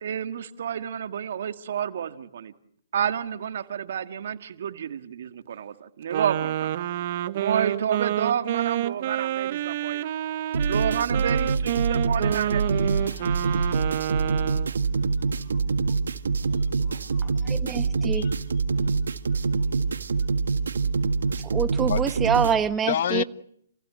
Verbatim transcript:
امروز ساید منو با این آقای سار باز میکنید. الان نگاه نفر بعدی من چجور جریز بریز میکنه واسه نگاه کن. مایتابه داغ منم روغنم نریزم پایین. روغنو بریز توی سفال لعنتی. آقای مهدی اتوبوسی آقای مهدی